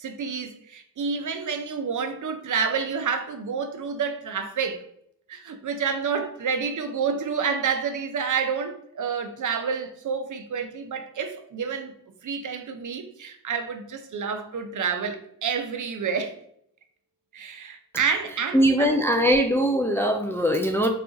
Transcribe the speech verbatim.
cities. Even when you want to travel, you have to go through the traffic, which I'm not ready to go through, and that's the reason I don't uh, travel so frequently. But if given free time to me, I would just love to travel everywhere. and and Even I do love, uh, you know,